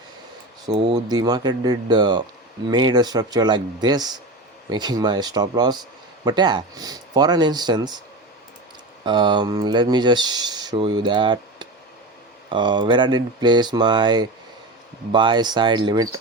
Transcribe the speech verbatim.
So the market did uh, made a structure like this, making my stop loss. But yeah, for an instance, um, let me just show you that uh, where I did place my buy side limit